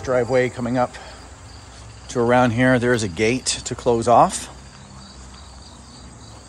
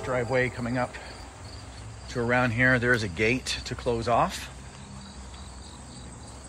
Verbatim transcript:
Driveway coming up to around here. There's a gate to close off.